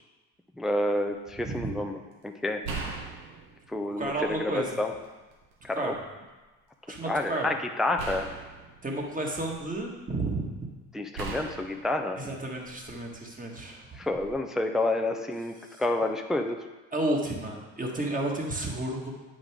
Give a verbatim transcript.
Uh, Esqueci-me o nome. Em que é? Tipo, de Tocar meter a alguma coisa. gravação. Tocar. Carol? Costuma Tocar? Ah, tocar. guitarra? Tem uma coleção de. De instrumentos ou guitarra? Exatamente, instrumentos, instrumentos. Fogo, eu não sei que ela era assim que tocava várias coisas. A última, ele tem, ela tem um seguro